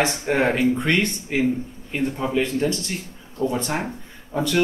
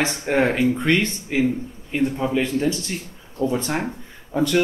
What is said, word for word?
uh, increase in, in the population density over time until